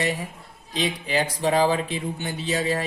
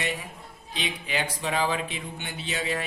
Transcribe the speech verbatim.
हैं, एक x बराबर के रूप में दिया गया है,